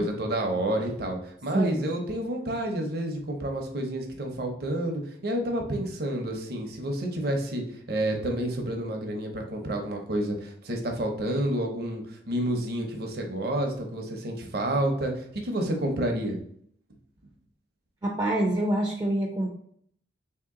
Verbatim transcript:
coisa toda hora e tal. Mas Sim. eu tenho vontade, às vezes, de comprar umas coisinhas que estão faltando. E aí eu tava pensando assim, se você tivesse eh, também sobrando uma graninha pra comprar alguma coisa que você está faltando, algum mimozinho que você gosta, que você sente falta, o que que você compraria? Rapaz, eu acho que eu ia